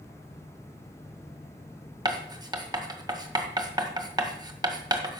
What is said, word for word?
(no speech)